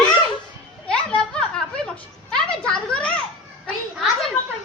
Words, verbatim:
Eh, eh, bapak, apa maksud? Eh, jangan gue.